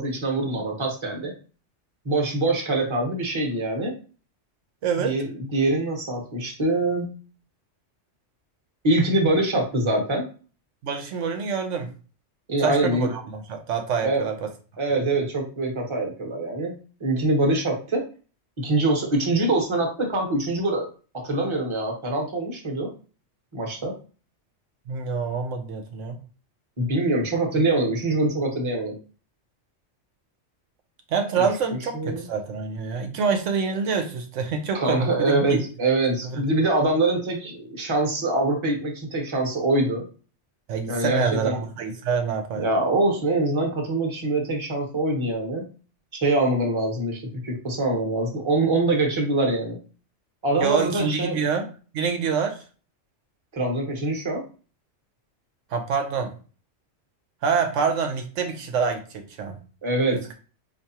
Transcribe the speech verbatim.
içinden vurdum ama pas geldi. Boş boş kale tarzı bir şeydi yani. Evet. Diğer, diğerini nasıl atmıştı? İlkini Barış attı zaten. Barış'ın golünü gördüm. Saçma bir gol olmuş hatta hata yapıyorlar evet, basit. Evet evet çok büyük hata yapıyorlar yani. İlkini Barış attı. İkinci olsa, üçüncüyü de Osman attı kanka. Üçüncü golü hatırlamıyorum ya. Penaltı olmuş muydu maçta? Ya olmadı diye hatırlıyorum. Bilmiyorum çok hatırlayamadım. Üçüncü golü çok hatırlayamadım. Yani Trabzon çok kötü mi? Zaten oynuyor ya. İki maçta da yenildi ya üst üste. Çok kanka, kötü. Evet evet. Bir de adamların tek şansı Avrupa'ya gitmek için tek şansı oydu. Ya gitse yani gerçekten... gitse ne yapar? Ya olsun en azından katılmak için böyle tek şansı oydu yani. Şey almaları lazımdı işte Türkiye Kupası almaları lazımdı. Onu, onu da kaçırdılar yani. Adamlar ya ikinci şey... gidiyor. Yine gidiyorlar. Trabzon kaçıncı şu an? Ha pardon. Ha pardon ligde bir kişi daha gidecek şu an. Evet.